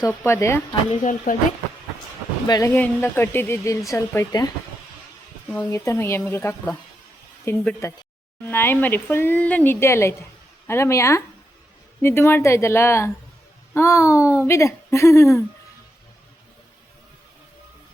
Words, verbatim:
ಸೊಪ್ಪದೆ ಅಲ್ಲಿ ಸ್ವಲ್ಪ ಅದೇ ಬೆಳಗ್ಗೆಯಿಂದ ಕಟ್ಟಿದ್ದಿದ್ದು ಇಲ್ಲಿ ಸ್ವಲ್ಪ ಐತೆ. ಇವಾಗ ಎತ್ತನ ಎಮ್ಮಿಗೆ ಹಾಕ್ಬಿಡ ತಿಂದ್ಬಿಡ್ತೈತೆ. ನಾಯಿ ಮರಿ ಫುಲ್ ನಿದ್ದೆ ಎಲ್ಲ ಐತೆ ಅಲ್ಲ ಮಯ್ಯ, ನಿದ್ದೆ ಮಾಡ್ತಾ ಇದ್ದಲ್ಲ. ಹಾಂ ಬಿದ